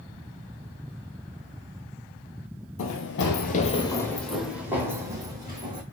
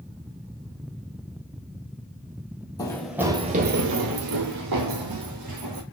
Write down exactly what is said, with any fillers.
(no speech)